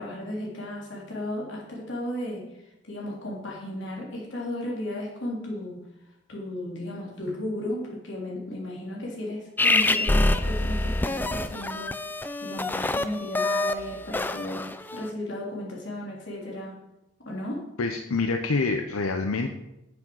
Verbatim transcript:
trabajar desde casa, has, trado- has tratado de, digamos, compaginar estas dos realidades con tu, tu digamos, tu rubro, porque me, me imagino que si eres cliente técnico tienes que estar pasando, digamos, muchas entidades para poder recibir la documentación, etcétera, ¿o no? Pues mira que realmente